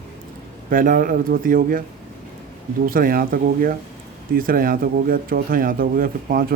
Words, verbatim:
पहला अर्धवृत्तीय हो गया, दूसरा यहाँ तक हो गया, तीसरा यहाँ तक हो गया, चौथा यहाँ तक हो गया, फिर पाँचवा